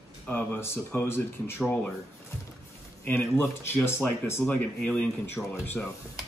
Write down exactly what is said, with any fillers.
of a supposed controller, and it looked just like this. It looked like an alien controller. So